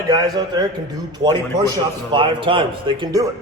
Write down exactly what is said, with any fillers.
Guys out there can do twenty, twenty push-ups, push-ups five times. They can do it.